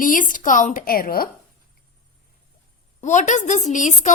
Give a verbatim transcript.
least count error. What is this least count